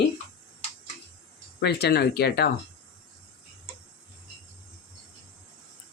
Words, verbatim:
വെളിച്ചെണ്ണ ഒഴിക്കുക കേട്ടോ.